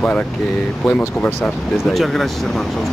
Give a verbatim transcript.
para que podamos conversar desde ahí. Muchas gracias, hermanos.